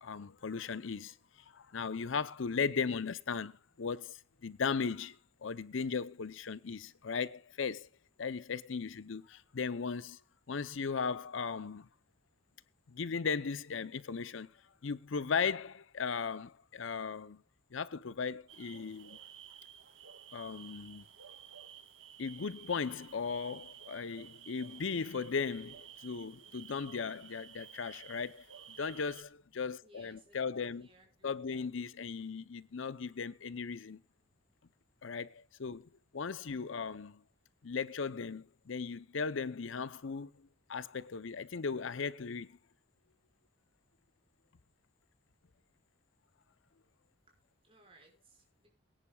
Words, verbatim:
um, pollution is. Now you have to let them understand what the damage or the danger of pollution is. All right, first, that is the first thing you should do. Then once once you have um, giving them this um, information, you provide um, um, you have to provide a um, a good point or a, a bill for them to to dump their their, their trash. All right, don't just just um, Yes, I tell them totally stop agree. doing this and you, you not give them any reason. All right, so once you um lecture them, then you tell them the harmful aspect of it. I think they will adhere to it. All right.